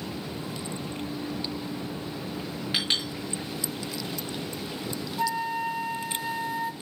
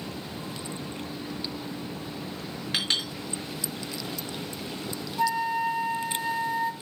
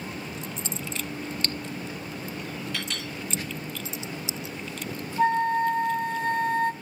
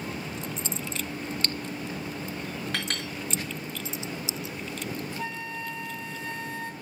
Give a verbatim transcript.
(no speech)